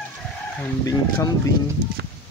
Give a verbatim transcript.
Kambing-kambing.